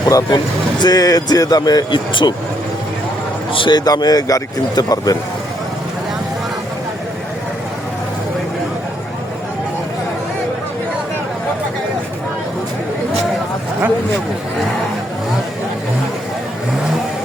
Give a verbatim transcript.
পুরাতন যে যে দামে ইচ্ছুক সেই দামে গাড়ি কিনতে পারবেন।